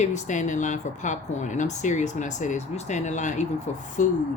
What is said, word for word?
If you stand in line for popcorn, and I'm serious when I say this, if you stand in line even for food,